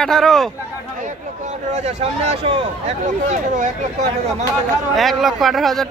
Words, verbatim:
আঠারো সামনে আসো এক লক্ষ আঠারো এক লক্ষ আঠারো এক লক্ষ আঠারো হাজার